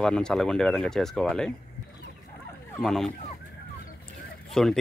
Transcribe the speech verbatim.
వాతావరణం చల్లగా ఉండే విధంగా చేసుకోవాలి. మనం శొంఠి